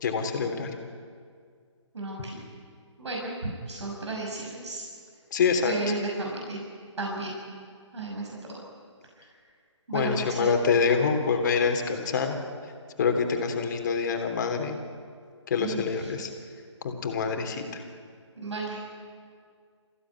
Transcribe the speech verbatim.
llegó a celebrar. Ok. Bueno, son tradiciones. Sí, exacto. Eh, de familia también, además de todo. Bueno, Bueno, Xiomara, Marcelo, te dejo, voy a ir a descansar. Espero que tengas un lindo día de la madre, que lo celebres con tu madrecita. vale.